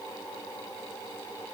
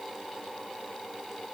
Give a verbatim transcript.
(no speech)